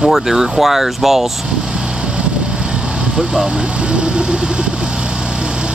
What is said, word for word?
sport that requires balls. Football, man.